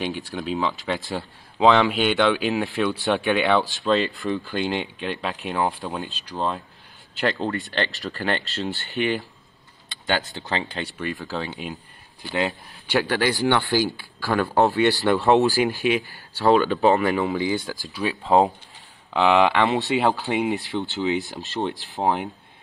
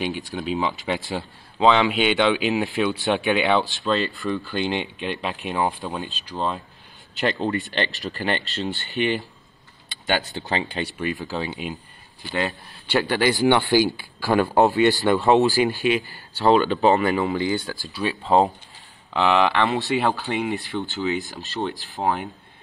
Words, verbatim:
I think it's going to be much better. Why I'm here though, in the filter, get it out, spray it through, clean it, get it back in after when it's dry. Check all these extra connections here. That's the crankcase breather going in to there. Check that there's nothing kind of obvious, no holes in here. There's a hole at the bottom there normally is, that's a drip hole. Uh, and we'll see how clean this filter is. I'm sure it's fine.